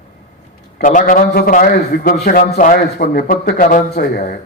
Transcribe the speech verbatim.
कलाकारांचं तर आहेच, दिग्दर्शकांचं आहेच, पण नेपथ्यकारांचंही आहे.